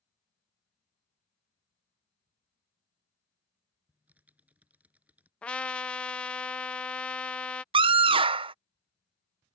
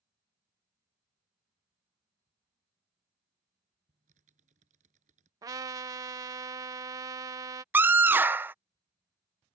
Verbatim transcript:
(no speech)